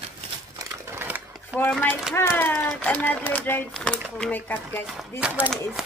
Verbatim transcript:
For my cat, another dried fruit for my cat, guys. This one is